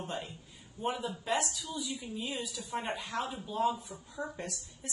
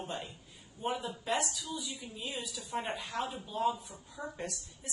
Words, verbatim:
Nobody. One of the best tools you can use to find out how to blog for purpose is